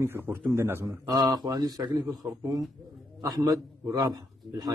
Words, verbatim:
في الخرطوم ده ناس منو؟ آه اخواني ساكنين في الخرطوم احمد ورابحه.